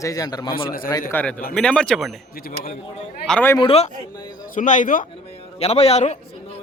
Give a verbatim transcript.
Size అంటారు మామూలు రైతు కార్యతలు. మీ నెంబర్ చెప్పండి. అరవై మూడు సున్నా ఐదు ఎనభై ఆరు